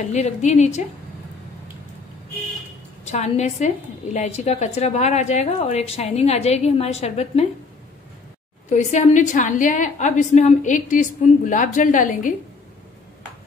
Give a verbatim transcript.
छलनी रख दी नीचे। छानने से इलायची का कचरा बाहर आ जाएगा और एक शाइनिंग आ जाएगी हमारे शरबत में। तो इसे हमने छान लिया है। अब इसमें हम एक टीस्पून गुलाब जल डालेंगे।